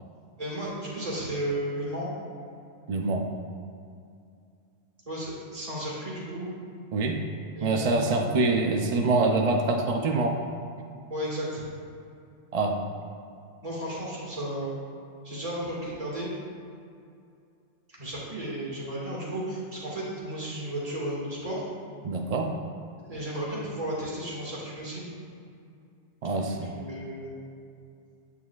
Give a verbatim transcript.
Et moi, du coup, ça serait euh, Le Mans. Le Mans. Ouais, c'est c'est un circuit, du coup. Oui. Mais c'est un circuit seulement à vingt-quatre heures du Mans. Ouais, exact. Ah, Moi, franchement, je trouve ça. J'ai déjà un peu regardé. Le circuit, et j'aimerais bien, du coup, parce qu'en fait, moi aussi, j'ai une voiture euh, de sport. d'accord. Et j'aimerais bien pouvoir la tester sur un circuit aussi. Ah, c'est Donc, euh,